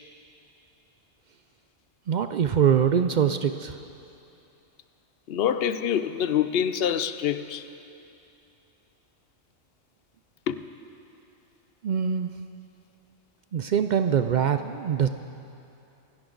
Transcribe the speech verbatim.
Not if rodents or sticks. Not if you the routines are strict. Mm, at the same time, the rare does